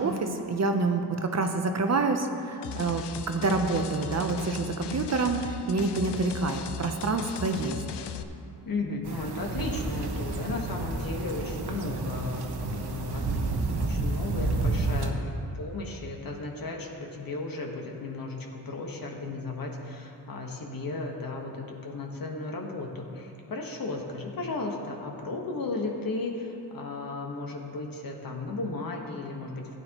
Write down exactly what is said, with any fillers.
офис, я в нем вот как раз и закрываюсь, когда работаю, да, вот сижу за компьютером, меня никто не отвлекает, пространство есть. Мгм. Ну, это отличная история, на самом деле очень много, очень много, это большая помощь, и это означает, что тебе уже будет немножечко проще организовать а, себе, да, вот эту полноценную работу. Хорошо, скажи, пожалуйста, а пробовала ли ты, а, может быть, э, там на бумаге или, может быть, в